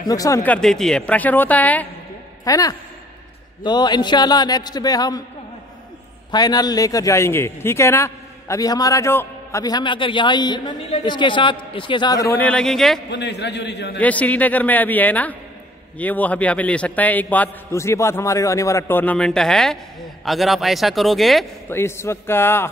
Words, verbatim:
नुकसान कर देती है, प्रेशर होता है है ना। तो इंशाल्लाह नेक्स्ट में हम फाइनल लेकर जाएंगे, ठीक है ना। अभी हमारा जो अभी हम अगर यहाँ ही इसके साथ इसके साथ रोने लगेंगे, ये श्रीनगर में अभी है ना, ये वो अभी हमें ले सकता है। एक बात, दूसरी बात, हमारे जो आने वाला टूर्नामेंट है, अगर आप ऐसा करोगे तो इस वक्त का